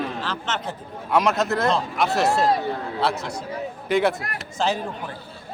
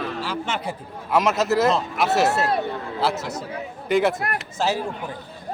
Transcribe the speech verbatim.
আপনার খাতিরে আমার খাতিরে আছে আচ্ছা ঠিক আছে চাইরের উপরে